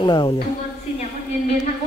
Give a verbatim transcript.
nào nhỉ?